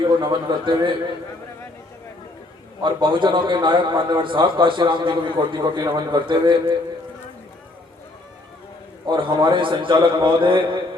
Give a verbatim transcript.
को नमन करते हुए और बहुजनों के नायक मान्यवर साहब काशीराम जी को भी कोटि कोटि नमन करते हुए और हमारे संचालक महोदय